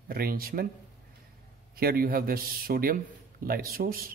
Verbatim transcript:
arrangement. Here you have the sodium light source,